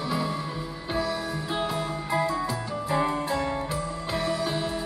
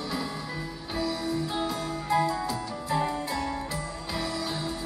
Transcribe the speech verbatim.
(no speech)